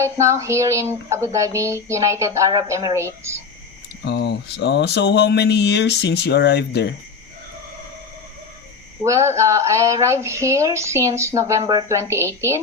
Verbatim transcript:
Right now here in Abu Dhabi, United Arab Emirates. Oh, so, so how many years since you arrived there? Well, uh, I arrived here since November twenty eighteen.